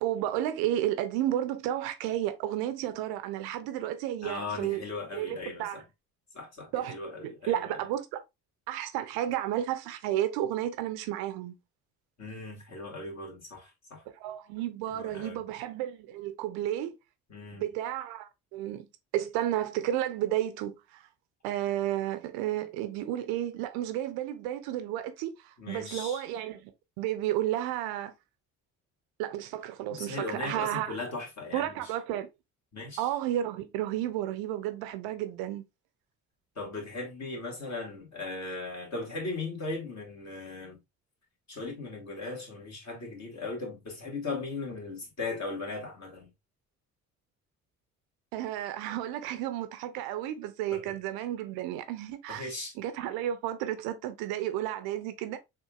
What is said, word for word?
وبقولك ايه، القديم برضو بتاعه حكاية. اغنية يا ترى انا لحد دلوقتي هي اه في دي حلوة البلاي قوي، ليست ايوه بتاعتي. صح. صح صح دي حلوة تحفة. قوي، لا ايوه بقى ايوه. بص، احسن حاجة عملها في حياته اغنية انا مش معاهم. امم حلوة قوي برضه، صح صح. رهيبة حلوة رهيبة، قوي. بحب ال- الكوبليه امم بتاع أم، استنى افتكر لك بدايته. آه آه بيقول ايه، لا مش جاي في بالي بدايته دلوقتي. بس اللي هو ماشي. يعني بي بيقول لها، لا مش فاكرة خلاص، بس مش هي فاكرة. الأغنية دي أصلا كلها تحفة يعني، هبعتهولك على مش الواتساب. اه ماشي. هي رهي- رهيبة رهيبة بجد، بحبها جدا. طب بتحبي مثلا آه... طب بتحبي مين طيب من آه... مش هقولك من الجداد عشان مفيش حد جديد قوي، طب بس تحبي طب مين من الستات أو البنات عامة؟ آه هقول لك حاجة مضحكة قوي، بس هي كانت زمان جدا يعني. ماشي. جت عليا فترة ستة ابتدائي أولى إعدادي كده.